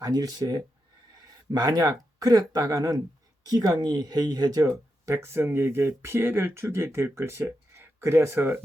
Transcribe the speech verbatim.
아닐세. 만약 그랬다가는 기강이 해이해져 백성에게 피해를 주게 될 걸세. 그래서